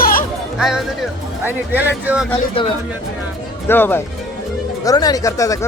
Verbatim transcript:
કાંઈ વાંધો નહીં, આની ટેલેન્ટ જેવા ખાલી તમે જો ભાઈ કરો ને, આની કરતા હતા.